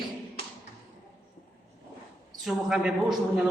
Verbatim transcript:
Sumukan bebo, sumukan